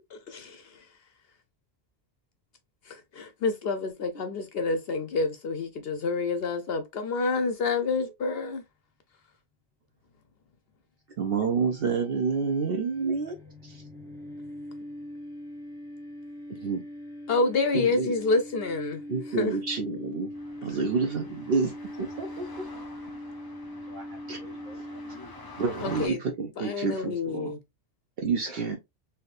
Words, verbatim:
Miss Love is like, I'm just gonna send gifts so he could just hurry his ass up. Come on, Savage, bro. Come on, Savage. Oh, there he is. He's listening. I was like, who the fuck is this? Okay, finally. Are you scared?